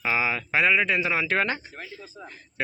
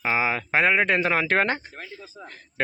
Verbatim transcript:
Final rate ఎంత అంటివన్నా?